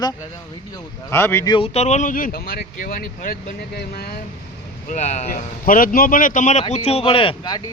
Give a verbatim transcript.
હા વિડીયો ઉતારવાનો જોઈએ ને તમારે કહેવાની ફરજ બને કે એમાં ફરજ ન બને તમારે પૂછવું પડે.